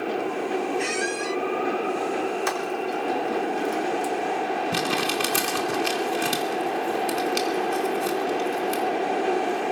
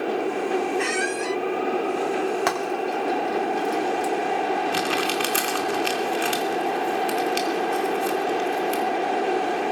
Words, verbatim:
(no speech)